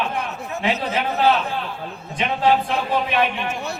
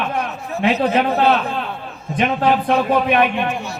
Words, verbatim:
नहीं तो जनता जनता अब सड़कों पे आएगी।